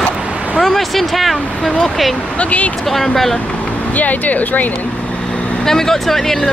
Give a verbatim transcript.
We're almost in town. We're walking. Look, Eek's got an umbrella. Yeah, I do. It was raining. Then we got to like the end of the